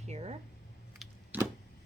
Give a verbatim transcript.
here.